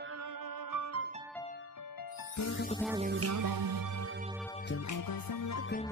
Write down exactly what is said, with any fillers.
Tiếng khóc theo lời gió bay, trường ai qua sông ngã quên.